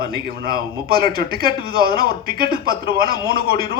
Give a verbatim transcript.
இன்னைக்கு நான் முப்பது லட்சம் டிக்கெட் விற்கும், அதனால் ஒரு டிக்கெட்டுக்கு பத்து ரூபானா மூணு கோடி ரூபா